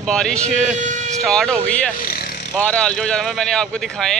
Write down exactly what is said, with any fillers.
बारिश स्टार्ट हो गई है। बहरहाल जो जानवर मैंने आपको दिखाए